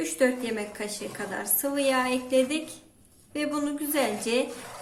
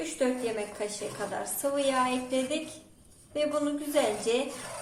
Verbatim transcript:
üç dört yemek kaşığı kadar sıvı yağ ekledik ve bunu güzelce